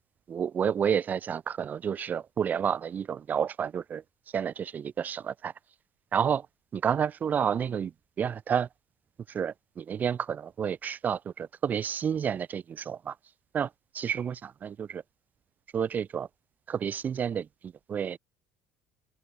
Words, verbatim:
我我我也在想，可能就是互联网的一种谣传，就是天呐，这是一个什么菜？然后你刚才说到那个鱼啊，它就是你那边可能会吃到就是特别新鲜的这一种嘛。那其实我想问，就是说这种特别新鲜的鱼，你会